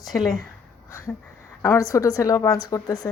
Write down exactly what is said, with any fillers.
ছেলে আমার ছোট ছেলেও পাঞ্চ করতেছে।